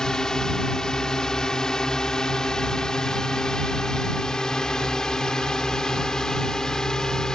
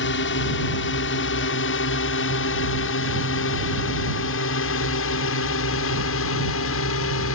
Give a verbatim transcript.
(no speech)